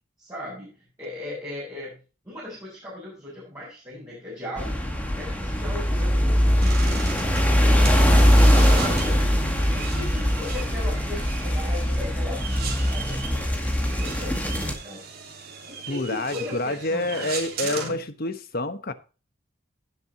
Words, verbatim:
sabe? É, é, é, é- Uma das coisas que o Cavaleiro do Zodíaco mais tem, né? Que é diálogo, é toda aquela personalidade. Durade, Durade é, é, é uma instituição, cara.